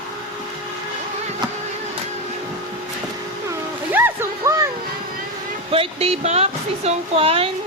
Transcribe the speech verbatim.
Yeah, Song Kwan! Birthday box si Song Kwan.